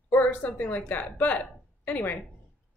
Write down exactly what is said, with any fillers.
or something like that. But anyway,